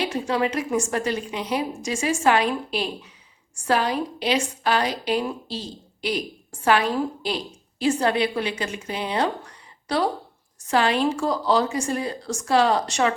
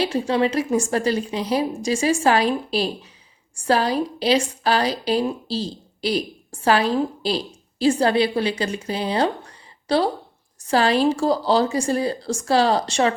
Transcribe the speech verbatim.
Trigonometric निस्बतें लिखने हैं, जैसे sign A, sign S I N E A, sign ए, इस जाविये को लेकर लिख रहे हैं हम। तो साइन को और कैसे उसका शॉर्ट